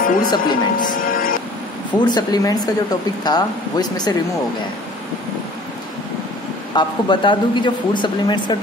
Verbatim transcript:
Food supplements food supplements का जो topic था वो इसमें से रिमूव हो गया है। आपको बता दूं कि जो फूड सप्लीमेंट्स का